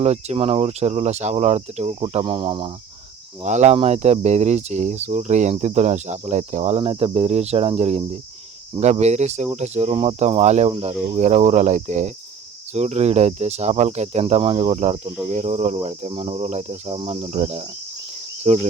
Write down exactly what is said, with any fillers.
వచ్చి మన ఊరు చెరువులో చేపలు ఆడుతుంటే ఊకుంటామా మామ. వాళ్ళమైతే బెదిరించి చూడ్రి ఎంత చేపలు అయితే వాళ్ళనైతే బెదిరించడం జరిగింది. ఇంకా బెదిరిస్తే కూడా చెరువు మొత్తం వాళ్ళే ఉండరు వేరే ఊరోళ్ళు అయితే. చూడ్రి ఈడైతే చేపలకైతే ఎంతమంది కొట్లాడుతుంటారు. వేరే ఊరోళ్ళు పడితే మన ఊరోళ్ళు అయితే చాలా మంది ఉంటారు. చూడ్రి